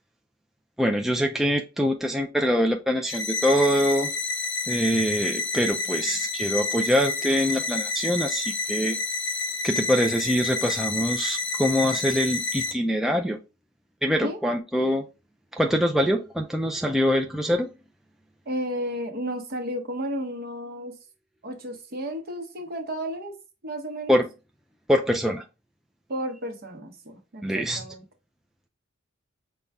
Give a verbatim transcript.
Bueno, yo sé que tú te has encargado de la planeación de todo, eh, pero pues quiero apoyarte en la planeación, así que, ¿qué te parece si repasamos cómo hacer el itinerario? Primero, ¿Sí? ¿cuánto, cuánto nos valió? ¿Cuánto nos salió el crucero? Eh, nos salió como en unos ochocientos cincuenta dólares, más o Por, menos, por persona. por persona, sí, Listo. exactamente.